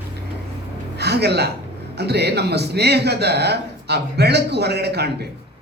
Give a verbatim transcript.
ಹಾಗಲ್ಲ, ಅಂದರೆ ನಮ್ಮ ಸ್ನೇಹದ ಆ ಬೆಳಕು ಹೊರಗಡೆ ಕಾಣಬೇಕು.